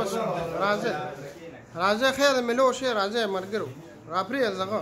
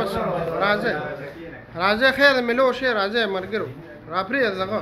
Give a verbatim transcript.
راځه راځه خیر ملو شي راځه مرګرو را پرې زغه